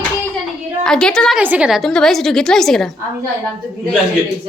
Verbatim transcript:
আর গেটটা লাগাইছে কেডা? তুমি তো ভাইছো গেট লাগাইছে কেডা? আমি যাইলাম তো ভিড়ে